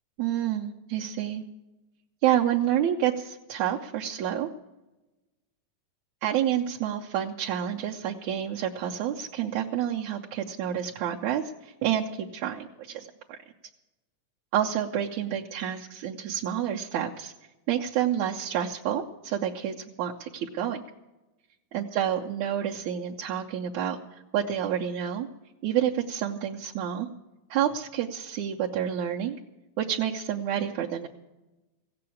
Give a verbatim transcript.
Mm, I see. Yeah, when learning gets tough or slow, adding in small fun challenges like games or puzzles can definitely help kids notice progress and keep trying, which is important. Also, breaking big tasks into smaller steps makes them less stressful so that kids want to keep going. And so, noticing and talking about what they already know, even if it's something small, helps kids see what they're learning, which makes them ready for the next.